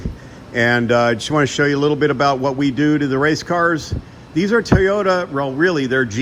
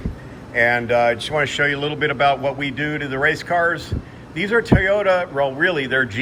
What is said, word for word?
And I uh, just want to show you a little bit about what we do to the race cars. These are Toyota, well, really, they're G